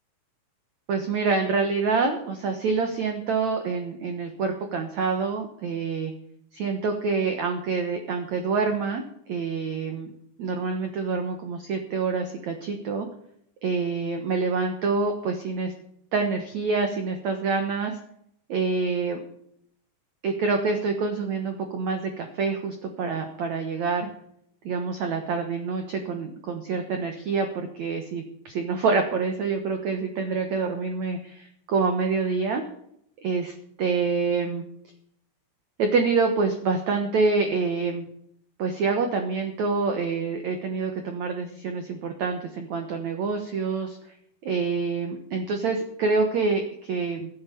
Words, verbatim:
Pues mira, en realidad, o sea, sí lo siento en en el cuerpo cansado, eh, siento que aunque de aunque duerma, em, normalmente duermo como siete horas y cachito, eh, me levanto, pues, sin esta energía, sin estas ganas, eh, eh, creo que estoy consumiendo un poco más de café justo para para llegar, digamos, a la tarde noche con con cierta energía, porque si si no fuera por eso, yo creo que sí tendría que dormirme como a mediodía. Este, he tenido, pues, bastante, eh, pues sí, agotamiento, eh, he tenido que tomar decisiones importantes en cuanto a negocios, eh, entonces creo que que